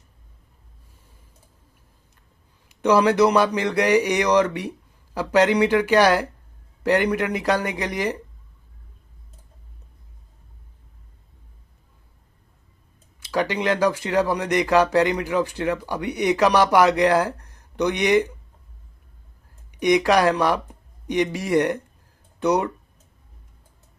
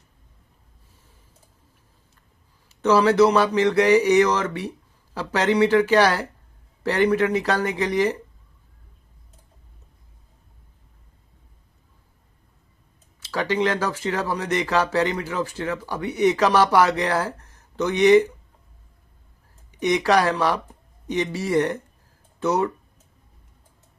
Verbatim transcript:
तो हमें दो माप मिल गए, ए और बी। अब पेरीमीटर क्या है, पेरीमीटर निकालने के लिए कटिंग लेंथ ऑफ स्टिरअप हमने देखा, पेरीमीटर ऑफ स्टिरअप। अभी ए का माप आ गया है, तो ये ए का है माप, ये बी है, तो